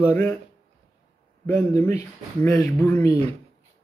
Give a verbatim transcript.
Ben demiş mecbur muyum?